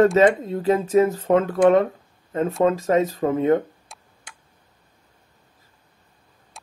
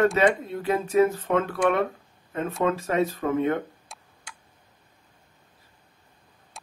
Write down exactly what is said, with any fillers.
After that, you can change font color and font size from here.